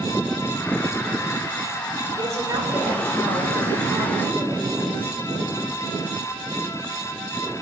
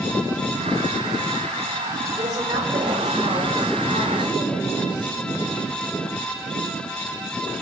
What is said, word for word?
There's nothing else now. There's nothing else to do.